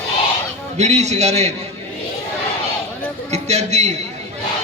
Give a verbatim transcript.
बीड़ी cigarette इत्यादि